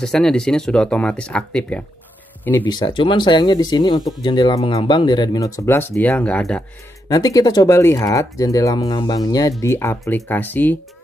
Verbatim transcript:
Asistennya di sini sudah otomatis aktif ya. Ini bisa. Cuman sayangnya di sini untuk jendela mengambang di Redmi Note sebelas dia nggak ada. Nanti kita coba lihat jendela mengambangnya di aplikasi